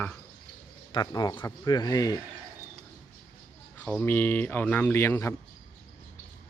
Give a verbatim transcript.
ตัดออกครับเพื่อให้เขามีเอาน้ำเลี้ยงครับ